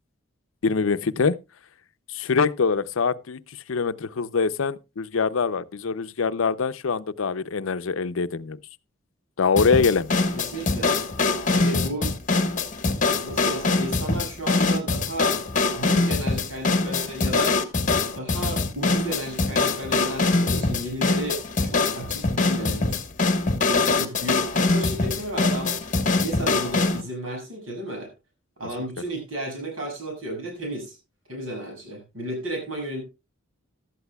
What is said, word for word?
yirmi bin fite. Sürekli olarak saatte üç yüz kilometre hızla esen rüzgarlar var. Biz o rüzgarlardan şu anda daha bir enerji elde edemiyoruz. Daha oraya gelemiyoruz. İnsanlar şu anda daha büyük enerji kaynaklarıyla ya da daha ucuz enerji kaynaklarıyla yenileri izin versin ki, değil mi? Adam bütün ihtiyacını karşılatıyor. Bir de temiz. Temiz enerji. Millet direktman yön...